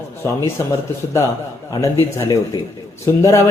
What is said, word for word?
स्वामी समर्थ सुद्धा आनंदित झाले होते. सुंदराबाई